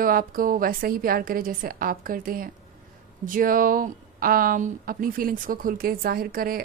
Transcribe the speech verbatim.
जो आपको वैसे ही प्यार करे जैसे आप करते हैं, जो um, अपनी फीलिंग्स को खुल के जाहिर करे